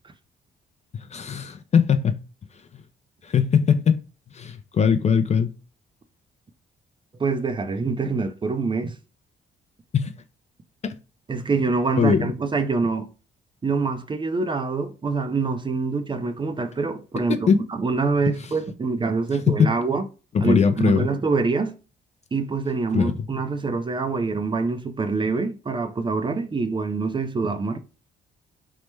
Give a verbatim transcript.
¿Cuál, cuál, cuál? Pues dejar el internet por un mes. Es que yo no aguantaría, o Uy, sea, yo no, lo más que yo he durado, o sea, no sin ducharme como tal, pero, por ejemplo, una una vez, pues, en mi casa se fue el agua, lo ponía a limpiamos de prueba. las tuberías, y pues teníamos Claro. unas reservas de agua y era un baño súper leve para, pues, ahorrar, y igual no se sudaba mar.